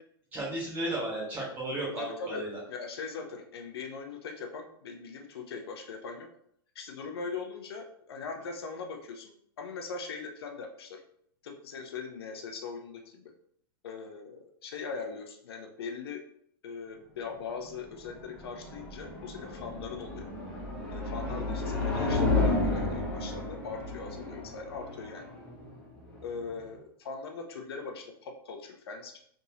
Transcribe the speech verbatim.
kendi isimleri de var yani. Çakmaları yok anladığım kadarıyla. Ya şey zaten N B A'nin oyununu tek yapan benim bildiğim iki K, başka yapan yok. İşte durum öyle olunca hani harbiden sen ona bakıyorsun. Ama mesela şeyde plan da yapmışlar. Tıpkı senin söylediğin N S S oyunundaki gibi. Ee, şey ayarlıyorsun. Yani belli e, bazı özellikleri karşılayınca bu senin fanların oluyor. Yani fanlar da işte senin karşılayan başlarında artıyor, azalıyor mesela. Artıyor yani. Ee, fanların da türleri var işte. Pop culture, fans